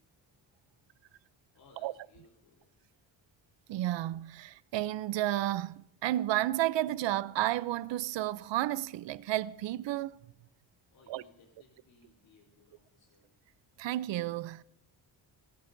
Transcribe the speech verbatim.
Oh, that's beautiful. Yeah. And uh, and once I get the job, I want to serve honestly, like help people. Oh, you'll definitely be a good officer. Thank you.